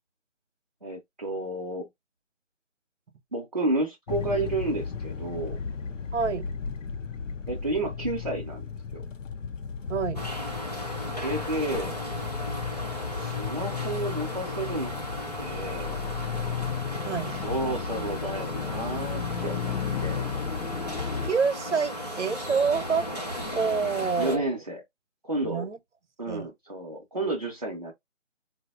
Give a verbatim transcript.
えっと、僕、息子がいるんですけど、はい。えっと、今きゅうさいなんですよ。はい。それで、スマホを持たせるのって、はい。そろそろだよなって思って。きゅうさいって小学校よねんせい。今度、うん、そう、今度じゅっさいにな